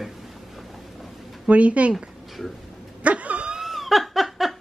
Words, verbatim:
What do you think? Sure.